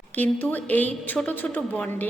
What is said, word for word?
কিন্তু এই ছোট ছোট বন্ডে